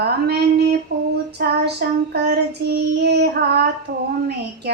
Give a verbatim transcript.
मैंने पूछा शंकर जी ये हाथों में क्या